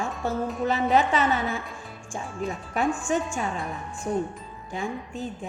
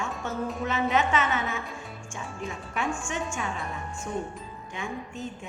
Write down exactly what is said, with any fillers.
Pengumpulan data anak-anak dilakukan secara langsung dan tidak